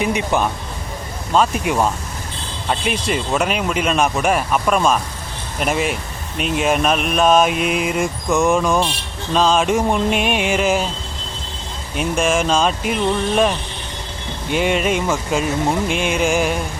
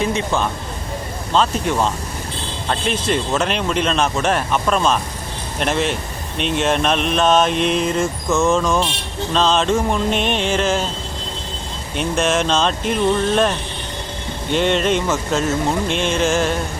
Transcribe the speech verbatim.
சிந்திப்பான், மாற்றிக்குவான். At least உடனே முடியலன்னா கூட அப்புறமா. எனவே நீங்கள் நல்லா இருக்கணும், நாடு முன்னேற, இந்த நாட்டில் உள்ள ஏழை மக்கள் முன்னேற.